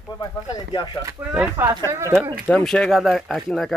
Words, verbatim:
Foi mais fácil a gente de achar. Foi mais fácil, né? Estamos chegando aqui na casa.